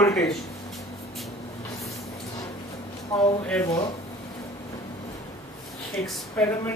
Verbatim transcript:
voltage. However, experiment